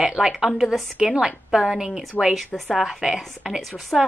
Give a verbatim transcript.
like under the skin, like burning its way to the surface, and it's resurfaced